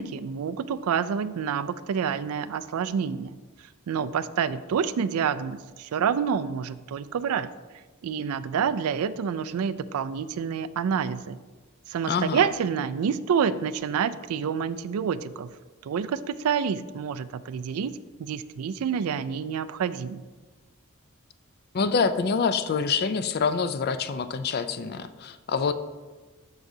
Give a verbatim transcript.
могут указывать на бактериальное осложнение. Но поставить точный диагноз все равно может только врач, и иногда для этого нужны дополнительные анализы. Самостоятельно Ага. не стоит начинать прием антибиотиков, только специалист может определить, действительно ли они необходимы. Ну да, я поняла, что решение все равно за врачом окончательное. А вот